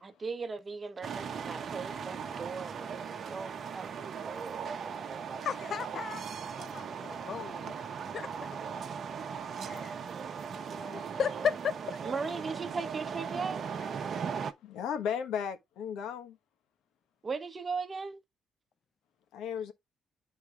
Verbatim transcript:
I did get a vegan burger from that place next door. Marie, did you take your trip yet? Yeah, I've been back and gone. Where did you go again? Arizona.